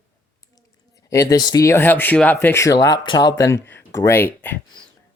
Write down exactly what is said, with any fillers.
If this video helps you out fix your laptop, then great.